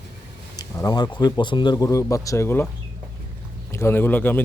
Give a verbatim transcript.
আর আমার খুবই পছন্দের গরু বাচ্চা এগুলো, কারণ এগুলোকে আমি